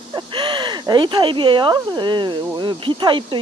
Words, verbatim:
A 타입이에요. B 타입도